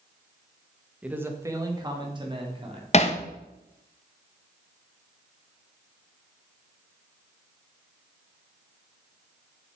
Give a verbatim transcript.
It is a failing common to mankind.